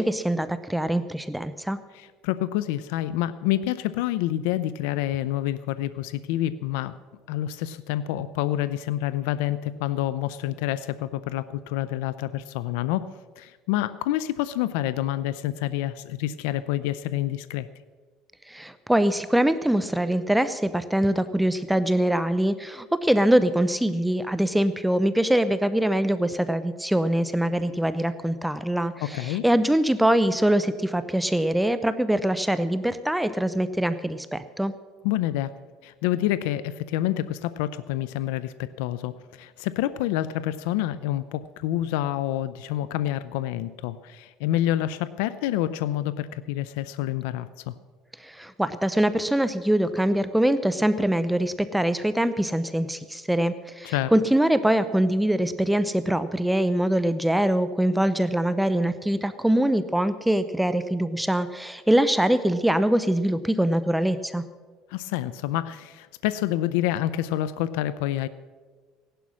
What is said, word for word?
che si è andata a creare in precedenza. Proprio così, sai, ma mi piace però l'idea di creare nuovi ricordi positivi, ma allo stesso tempo ho paura di sembrare invadente quando mostro interesse proprio per la cultura dell'altra persona, no? Ma come si possono fare domande senza rias- rischiare poi di essere indiscreti? Puoi sicuramente mostrare interesse partendo da curiosità generali o chiedendo dei consigli, ad esempio mi piacerebbe capire meglio questa tradizione, se magari ti va di raccontarla, Ok? e aggiungi poi solo se ti fa piacere, proprio per lasciare libertà e trasmettere anche rispetto. Buona idea. Devo dire che effettivamente questo approccio poi mi sembra rispettoso. Se però poi l'altra persona è un po' chiusa o diciamo cambia argomento, è meglio lasciar perdere o c'è un modo per capire se è solo imbarazzo? Guarda, se una persona si chiude o cambia argomento è sempre meglio rispettare i suoi tempi senza insistere. Certo. Continuare poi a condividere esperienze proprie in modo leggero o coinvolgerla magari in attività comuni può anche creare fiducia e lasciare che il dialogo si sviluppi con naturalezza. Ha senso, ma spesso devo dire anche solo ascoltare poi ai